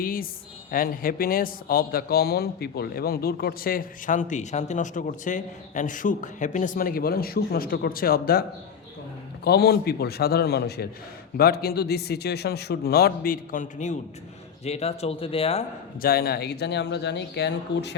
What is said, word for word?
Piece and happiness of the common people, এবং দূর করছে শান্তি, শান্তি নষ্ট করছে, অ্যান্ড সুখ, হ্যাপিনেস মানে কি বলেন, সুখ নষ্ট করছে, অফ দ্য কমন পিপল, সাধারণ মানুষের। বাট কিন্তু this situation should not be continued, যে এটা চলতে দেয়া যায় না। এই জানি আমরা জানি ক্যান, কুড,